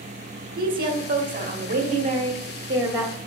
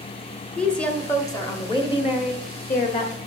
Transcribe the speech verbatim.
These young folks are on the way to be married. They're about